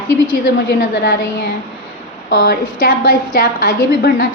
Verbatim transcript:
ऐसी भी चीज़ें मुझे नज़र आ रही हैं और स्टेप बाय स्टेप आगे भी बढ़ना